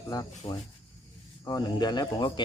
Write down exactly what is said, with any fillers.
รากสวยก็หนึ่งเดือนแล้วผมก็แกะ